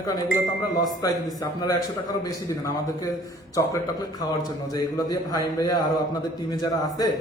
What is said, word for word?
কারণ এগুলো তো আমরা লস প্রাইস দিচ্ছি, আপনারা একশো টাকারও বেশি দিবেন আমাদেরকে চকলেট টকলেট খাওয়ার জন্য, যে এগুলো দিয়ে ভাই ভাইয়া আরো আপনাদের টিমে যারা আছে